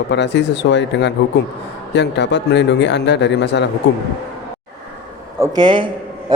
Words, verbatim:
operasi sesuai dengan hukum yang dapat melindungi Anda dari masalah hukum. Oke,